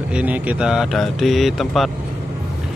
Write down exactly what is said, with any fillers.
Ini kita ada di tempat